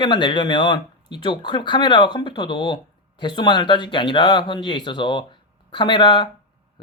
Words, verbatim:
만 내려면 이쪽 카메라와 컴퓨터도 대수만을 따질 게 아니라 현지에 있어서 카메라